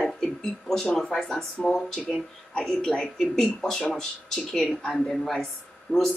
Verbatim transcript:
like a big portion of rice and small chicken, I eat like a big portion of chicken and then rice, roast